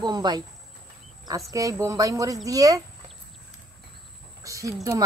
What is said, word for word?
বোম্বাই আজকে এই বোম্বাই মরিচ দিয়ে সিদ্ধ